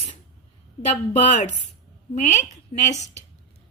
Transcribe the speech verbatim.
The birds make nest.